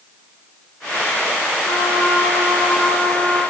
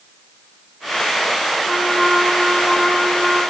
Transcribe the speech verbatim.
(no speech)